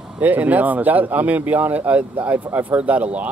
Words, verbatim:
And that's, honest that, I'm going to be honest, I, I've, I've heard that a lot.